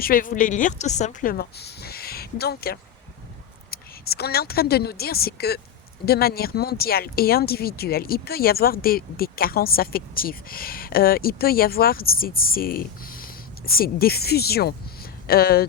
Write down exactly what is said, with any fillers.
Je vais vous les lire tout simplement. Donc, ce qu'on est en train de nous dire, c'est que de manière mondiale et individuelle, il peut y avoir des, des carences affectives. Euh, il peut y avoir ces, ces, ces, des fusions. Euh,